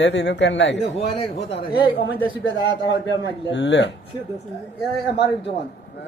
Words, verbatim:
તેનું કર નાખ એ હોવાને હોતા રહે એ ઓમન દસ રૂપિયા આયા તો રૂપિયા માંગી લે લે દસ રૂપિયા એ અમારી જોવાન